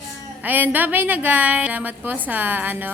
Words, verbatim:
Ayan, bye-bye na guys. Salamat po sa ano